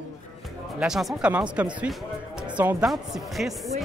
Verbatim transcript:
La chanson commence comme suit. Son dentifrice oui.